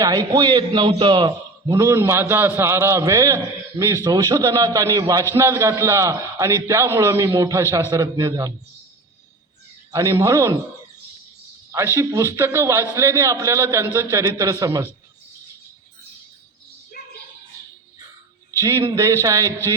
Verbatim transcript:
ऐकू येत नव्हतं, म्हणून माझा सारा वेळ मी संशोधनात आणि वाचनात घातला आणि त्यामुळं मी मोठा शास्त्रज्ञ झालो. आणि म्हणून अशी पुस्तकं वाचल्याने आपल्याला त्यांचं चरित्र समजतं. चीन देश आहे, चीन